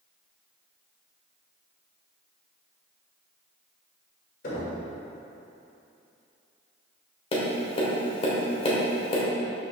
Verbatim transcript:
(no speech)